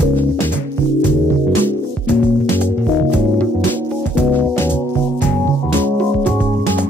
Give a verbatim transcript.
(no speech)